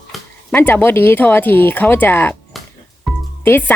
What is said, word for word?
มันจะบ่ดีทอที่เขาจะติด